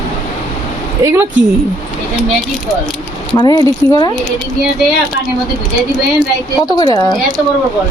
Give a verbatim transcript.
এগুলো কি? এটা ম্যাজিক বল। মানে এটা কি করে? এটা নিয়ে দেয়া পানির মধ্যে ভিজিয়ে দিবেন রাইতে। কত করে? এত বড় বড় বল।